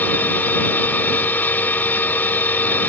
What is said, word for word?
(no speech)